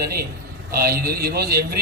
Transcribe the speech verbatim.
అని ఇది ఈరోజు ఎవ్రీ